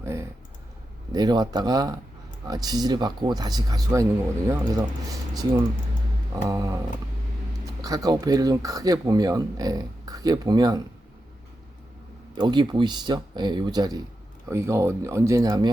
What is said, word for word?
예, 내려왔다가 아, 지지를 받고 다시 갈 수가 있는 거거든요. 그래서 지금 어, 카카오페이를 좀 크게 보면, 예, 크게 보면 여기 보이시죠? 예, 요 자리 여기가 언제냐면